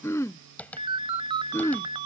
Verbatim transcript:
Mm. Mm.